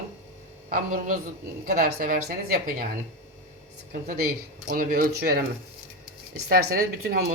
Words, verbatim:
Hamurunuzu ne kadar severseniz yapın yani. Sıkıntı değil. Onu bir ölçü veremem. İsterseniz bütün hamur